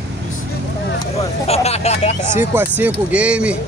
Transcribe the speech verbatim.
cinco a cinco game.